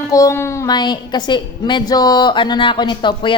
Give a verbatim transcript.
kung may, kasi medyo ano na ako nito, puyat